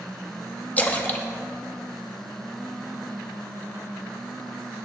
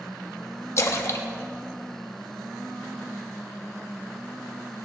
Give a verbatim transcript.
(no speech)